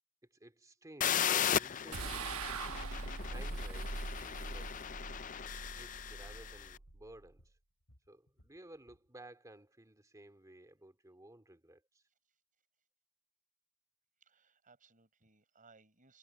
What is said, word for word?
It's it's strange. The research timelines like myths rather than burdens. So, do you ever look back and feel the same way about your own regrets? Absolutely. I used